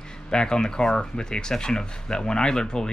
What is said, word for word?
back on the car, with the exception of that one idler pulley.